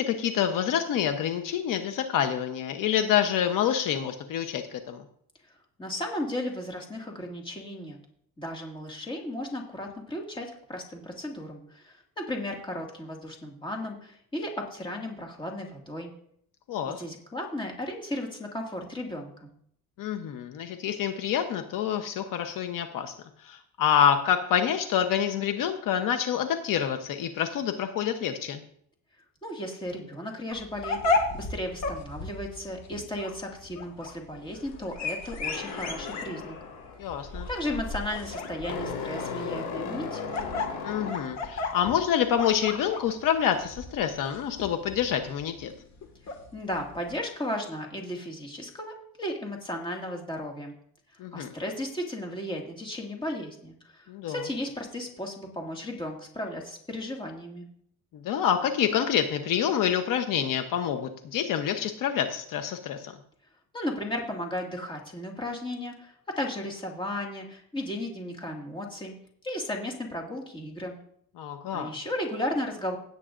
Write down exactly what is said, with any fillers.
какие-то возрастные ограничения для закаливания или даже малышей можно приучать к этому? На самом деле возрастных ограничений нет. Даже малышей можно аккуратно приучать к простым процедурам, например, коротким воздушным ваннам или обтиранием прохладной водой. Класс. Здесь главное ориентироваться на комфорт ребенка. Мгм. Значит, если им приятно, то все хорошо и не опасно. А как понять, что организм ребенка начал адаптироваться и простуды проходят легче? Ну, если ребенок реже болеет, быстрее восстанавливается и остается активным после болезни, то это очень хороший признак. Ясно. Также эмоциональное состояние, стресс влияет на иммунитет. Мгм. А можно ли помочь ребенку справляться со стрессом, ну, чтобы поддержать иммунитет? Да, поддержка важна и для физического, и для эмоционального здоровья. А Мгм. стресс действительно влияет на течение болезни. Да. Кстати, есть простые способы помочь ребенку справляться с переживаниями. Да, а какие конкретные приемы или упражнения помогут детям легче справляться с стра- со стрессом? Ну, например, помогают дыхательные упражнения, а также рисование, ведение дневника эмоций или совместные прогулки и игры. Ага. А еще регулярный разговор